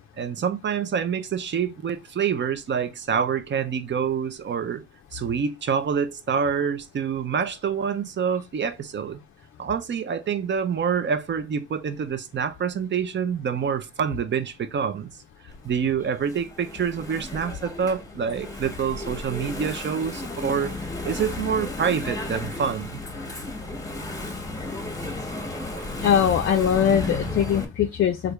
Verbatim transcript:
And sometimes I mix the shape with flavors like sour candy ghosts or sweet chocolate stars to match the ones of the episode. Honestly, I think the more effort you put into the snack presentation, the more fun the binge becomes. Do you ever take pictures of your snack setup, like little social media shows, or is it more private than fun? Oh, I love taking pictures of